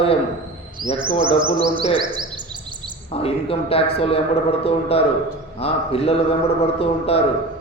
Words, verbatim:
ఎక్కువ డబ్బులు ఉంటే ఇన్కమ్ ట్యాక్స్ వాళ్ళు వెంబడబడుతూ ఉంటారు, పిల్లలు వెంబడబడుతూ ఉంటారు.